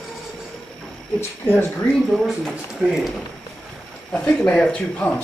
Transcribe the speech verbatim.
It's, it has green doors and it's big. I think it may have two pumps.